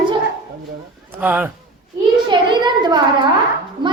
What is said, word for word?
ఈ శరీరం ద్వారా